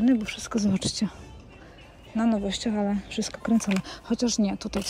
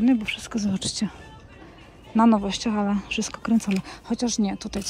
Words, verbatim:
Bo wszystko, zobaczcie, na nowościach, ale wszystko kręcone. Chociaż nie, tutaj